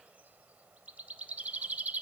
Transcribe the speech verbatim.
(no speech)